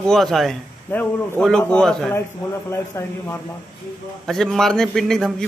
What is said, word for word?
गोवा से आए हैं? नहीं, वो लोग वो लोग गोवा से फ्लाइट्स बोला फ्लाइट्स आएंगे मारना। अच्छा, मारने पीटने की धमकी